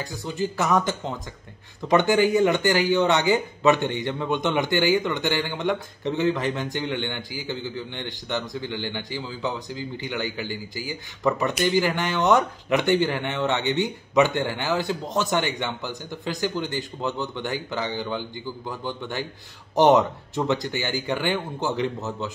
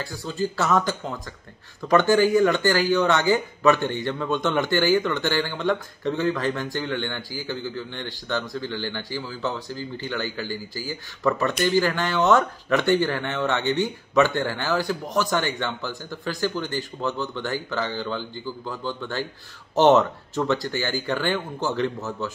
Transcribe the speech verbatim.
से सोचिए कहां तक पहुंच सकते हैं। तो पढ़ते रहिए, लड़ते रहिए और आगे बढ़ते रहिए। जब मैं बोलता हूं लड़ते रहिए तो लड़ते रहने का मतलब कभी कभी भाई बहन से भी लड़ लेना चाहिए, कभी कभी अपने रिश्तेदारों से भी लड़ लेना चाहिए, मम्मी पापा से भी मीठी लड़ाई कर लेनी चाहिए, पर पढ़ते भी रहना है और लड़ते भी रहना है और आगे भी बढ़ते रहना है। और ऐसे बहुत सारे एग्जाम्पल्स हैं। तो फिर से पूरे देश को बहुत बहुत बधाई, पराग अग्रवाल जी को भी बहुत बहुत बधाई, और जो बच्चे तैयारी कर रहे हैं उनको अग्रिम बहुत बहुत